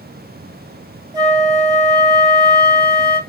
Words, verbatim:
(no speech)